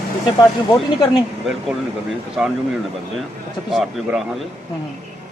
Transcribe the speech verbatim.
ਕਿਸੇ ਪਾਰਟੀ ਨੂੰ ਵੋਟ ਹੀ ਨਹੀਂ ਕਰਨੀ? ਬਿਲਕੁਲ ਨਹੀਂ ਕਰਨੀ, ਕਿਸਾਨ ਯੂਨੀਅਨ ਨੇ ਬਦਲੇ ਆ ਭਾਰਤੀ ਗ੍ਰਾਹਾਂ ਦੇ।